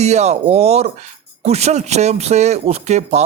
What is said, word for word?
और कुशल क्षेम से उसके